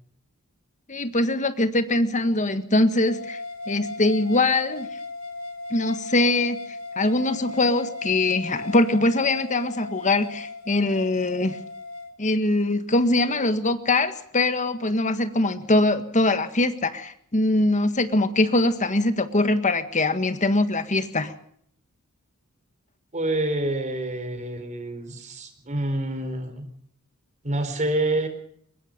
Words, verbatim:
Sí, pues es lo que estoy pensando. Entonces, este, igual, no sé, algunos juegos que, porque pues obviamente vamos a jugar el, el, ¿cómo se llama? Los go-karts, pero pues no va a ser como en todo, toda la fiesta. No sé, como qué juegos también se te ocurren para que ambientemos la fiesta. Pues, mm, no sé.